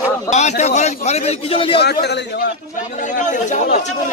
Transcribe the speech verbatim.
পাঁচ টাকা ঘরে ঘরে কি চলে যাও।